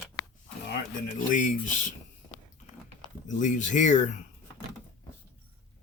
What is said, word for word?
All right, then it leaves, it leaves here